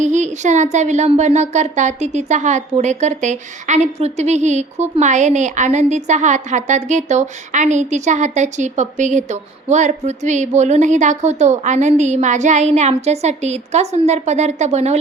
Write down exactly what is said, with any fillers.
ही क्षणाचा विलंब न करता ती तिचा हात पुढे करते आणि पृथ्वीही खूप मायेने आनंदीचा हात हातात घेतो आणि तिच्या हाताची पप्पी घेतो. वर पृथ्वी बोलूनही दाखवतो, आनंदी, माझ्या आईने आमच्यासाठी इतका सुंदर पदार्थ बनवला